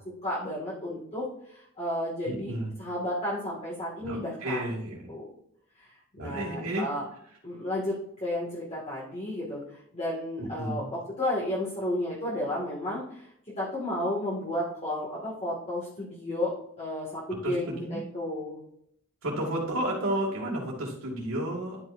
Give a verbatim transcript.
suka banget untuk, eee, jadi Mhm. sahabatan sampai saat ini Oke. bahkan gitu. Nah ini Nah, ini eee, mhm, lanjut ke yang cerita tadi gitu dan, eee, Mhm. waktu itu ada yang serunya itu adalah memang kita tuh mau membuat kol apa, foto studio, eee, satu Foto geng kita studio? itu. Foto-foto atau gimana? Foto studio